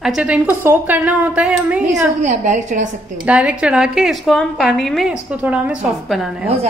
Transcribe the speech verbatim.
अच्छा, तो इनको सोक करना होता है हमें? नहीं, सोक नहीं, आप डायरेक्ट चढ़ा सकते हो। डायरेक्ट चढ़ा के इसको हम पानी में इसको थोड़ा हमें सॉफ्ट बनाना है।